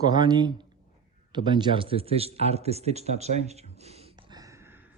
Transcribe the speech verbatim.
Kochani, to będzie artystycz, artystyczna część.